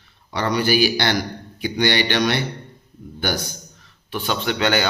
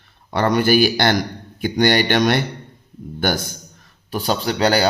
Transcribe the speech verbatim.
और हमें चाहिए एन, कितने आइटम है, दस। तो सबसे पहले